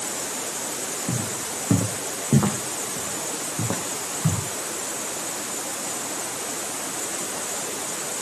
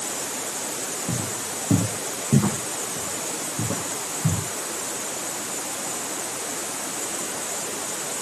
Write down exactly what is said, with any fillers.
(no speech)